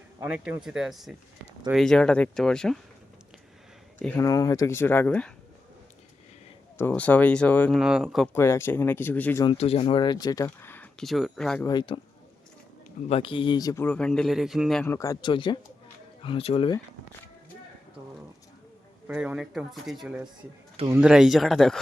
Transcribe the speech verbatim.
অনেকটা উঁচুতে আসছি। তো এই জায়গাটা দেখতে পাচ্ছ, এখানেও হয়তো কিছু রাখবে। তো সব এইসব এখানে খোপ করে রাখছে, এখানে কিছু কিছু জন্তু জানোয়ারের যেটা কিছু রাখবে হয়তো। বাকি এই যে পুরো প্যান্ডেলের এখানে এখনও কাজ চলছে, এখনও চলবে। তো প্রায় অনেকটা উঁচুতেই চলে আসছি। তো বন্ধুরা এই জায়গাটা দেখো,